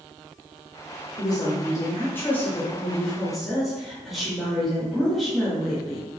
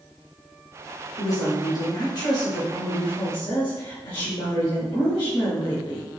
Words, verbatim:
Os alunos, they have trusted the armed forces, achieve our identity movishment lately.